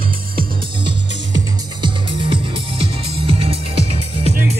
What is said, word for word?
(no speech)